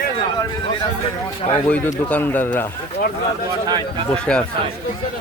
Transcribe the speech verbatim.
অবৈধ দোকানদাররা বসে আছে।